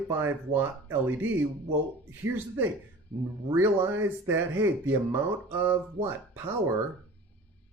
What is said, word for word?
five watt L E D. Well, here's the thing. Realize that, hey, the amount of what? Power